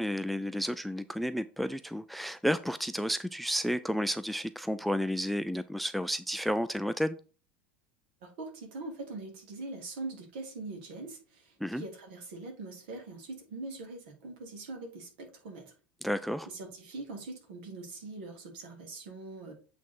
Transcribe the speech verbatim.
Et les les autres, je ne les connais mais pas du tout. D'ailleurs pour Titan, est-ce que tu sais comment les scientifiques font pour analyser une atmosphère aussi différente et lointaine? Alors pour Titan, en fait, on a utilisé la sonde de Cassini-Huygens qui Mmh. a traversé l'atmosphère et ensuite mesuré sa composition avec des spectromètres. Les D'accord. scientifiques ensuite combinent aussi leurs observations euh,